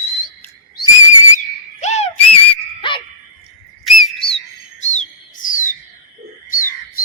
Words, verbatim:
(no speech)